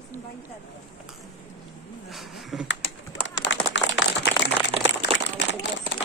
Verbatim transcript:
Simba Italia.